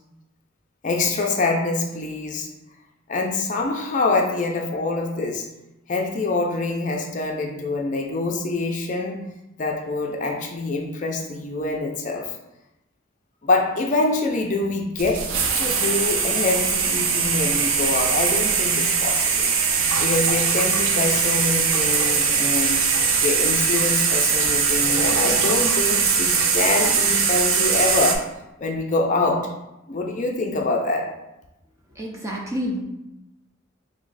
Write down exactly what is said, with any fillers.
Extra sadness, please. And somehow, at the end of all of this, healthy ordering has turned into a negotiation that would actually impress the U N itself. But eventually, do we get to do a healthy eating when we go out? I don't think it's possible because we're tempted by so many things and we're influenced by so many things. And I don't think we can eat healthy ever when we go out. What do you think about that? Exactly.